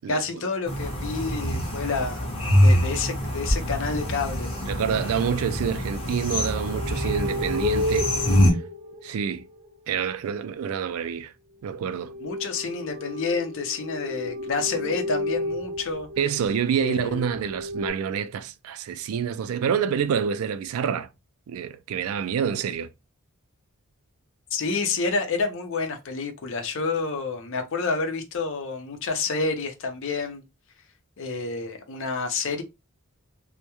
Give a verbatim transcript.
Casi todo lo que vi fuera de, de, ese, de ese canal de cable. Recuerda, daba mucho el cine argentino, daba mucho cine independiente. Sí, era, era, era una maravilla, me acuerdo. Mucho cine independiente, cine de clase B también mucho. Eso, yo vi ahí la, una de las marionetas asesinas, no sé, pero una película pues era bizarra, eh, que me daba miedo, en serio. Sí, sí, era, eran muy buenas películas. Yo me acuerdo de haber visto muchas series también. Eh, una serie